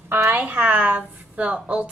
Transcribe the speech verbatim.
I have the ultimate